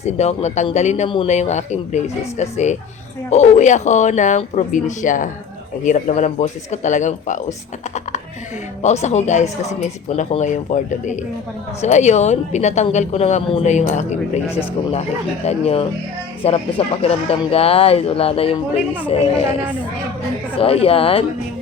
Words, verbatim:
si Doc na tanggalin na muna yung aking braces kasi uuwi ako ng probinsya. Ang hirap naman ang boses ko, talagang pause. Pause ako guys kasi may sipon ako ngayon for today. So ayun, pinatanggal ko na nga muna yung aking braces kung nakikita nyo. Sarap na sa pakiramdam guys, wala na yung braces. So ayan.